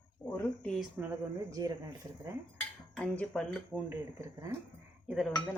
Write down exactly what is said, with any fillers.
ஒரு டீஸ்பூன் அளவு வந்து ஜீரகம் எடுத்துருக்கிறேன், அஞ்சு பல் பூண்டு எடுத்துருக்கிறேன். இதில் வந்து